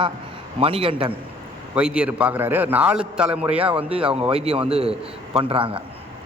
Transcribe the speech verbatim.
மணிகண்டன் வைத்தியர் பார்க்குறாரு. நாலு தலைமுறையாக வந்து அவங்க வைத்தியம் வந்து பண்ணுறாங்க.